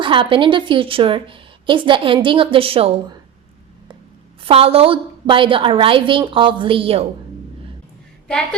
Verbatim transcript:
happen in the future is the ending of the show, followed by the arriving of Leo. That